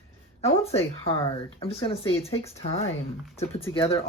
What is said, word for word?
I won't say hard. I'm just going to say it takes time to put together